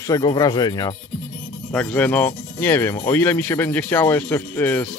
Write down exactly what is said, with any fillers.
wrażenia. Także no, nie wiem, o ile mi się będzie chciało jeszcze w, z